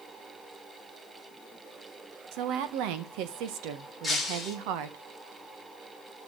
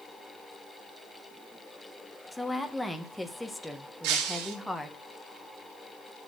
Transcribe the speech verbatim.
So at length his sister, with a heavy heart,